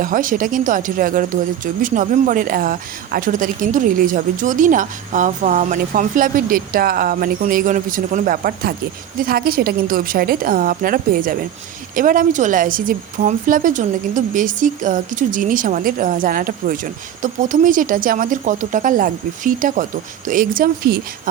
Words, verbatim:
হয় সেটা কিন্তু আঠেরো এগারো দু হাজার চব্বিশ নভেম্বরের আঠেরো তারিখ কিন্তু রিলিজ হবে, যদি না মানে ফর্ম ফিল আপের ডেটটা মানে কোনো এগোনোর পিছনে কোনো ব্যাপার থাকে, যদি থাকে সেটা কিন্তু ওয়েবসাইটে আপনারা পেয়ে যাবেন। এবার আমি চলে আসি যে ফর্ম ফিল আপের জন্য কিন্তু বেসিক কিছু জিনিস আমাদের জানাটা প্রয়োজন। তো প্রথমেই যেটা যে আমাদের কত টাকা লাগবে, ফিটা কত। তো এক্সাম ফি